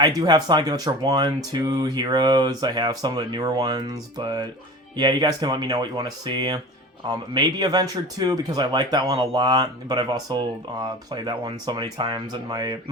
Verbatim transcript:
I do have Sonic Adventure one, two, Heroes. I have some of the newer ones, but yeah, you guys can let me know what you want to see. Um, maybe Adventure two, because I like that one a lot, but I've also uh, played that one so many times in my